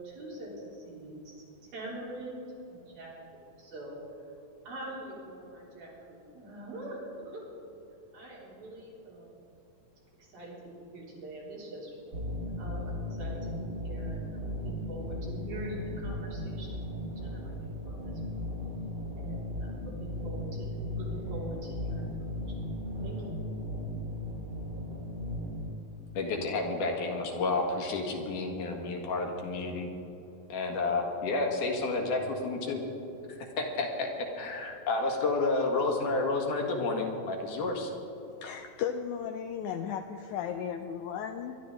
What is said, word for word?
two sets of seeds, tamarind and jackfruit. So I'm grateful for my jackfruit. I am really um, excited to be here today. I missed yesterday. Um, I'm excited to be here and I'm looking forward to hearing the conversation generated from this book. And I'm looking forward to looking forward to hearing from you. Thank you. And good to have you back in as well. Appreciate you being here and being part of the community. And uh, yeah, save some of that jackfruit for me too. uh, let's go to Rosemary. Rosemary, good morning. Mike is yours. Good morning and happy Friday, everyone.